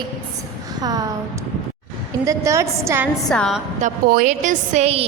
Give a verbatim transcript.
Heart. In the third stanza, the poet is saying